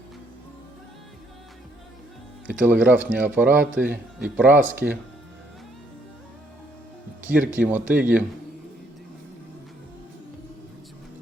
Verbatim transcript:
І телеграфні апарати, і праски, і кірки, мотиги.